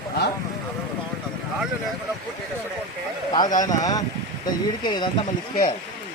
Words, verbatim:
కాదు ఆయన ఈడికే ఇదంతా మళ్ళీ ఇసుకే